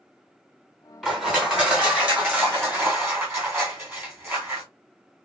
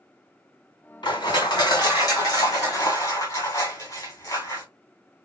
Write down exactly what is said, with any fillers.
(no speech)